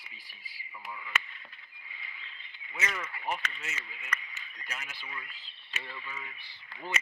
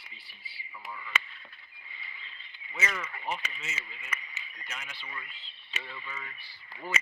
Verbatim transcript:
species from our Earth. We're all familiar with it. The dinosaurs, dodo birds, woolly